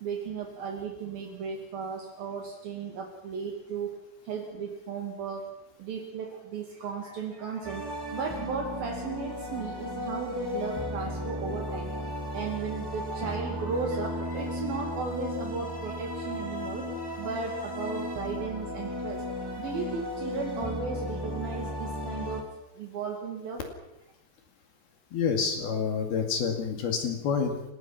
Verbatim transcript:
waking up early to make breakfast or staying up late to help with homework reflect this constant concern. But what fascinates me is how that love transfers over time. And when the child grows up, it's not always about protection anymore, but about guidance and trust. Do you think children always recognize this kind of evolving love? Yes, uh, that's an interesting point.